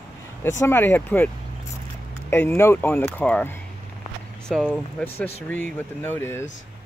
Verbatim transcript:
that somebody had put a note on the car. So let's just read what the note is.